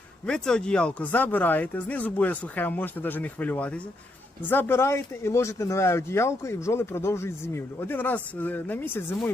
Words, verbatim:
Ви цю одіялко забираєте, знизу буде сухе, можете навіть не хвилюватися. Забираєте і ложите нове одіялко, і бджоли продовжують зимівлю. Один раз на місяць зимою